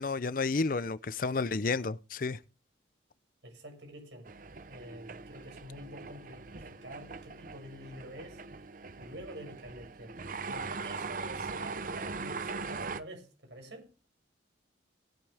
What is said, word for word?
No, ya no hay hilo en lo que está uno leyendo, sí. Exacto, Cristian. Eh, creo que es muy importante identificar qué tipo de libro es y luego dedicarle el tiempo. Y eso es otra vez, ¿te parece?